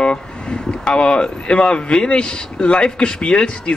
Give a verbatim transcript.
Aber immer wenig live gespielt. Die